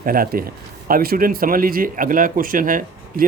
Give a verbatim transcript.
कहलाते हैं। अब स्टूडेंट समझ लीजिए, अगला क्वेश्चन है,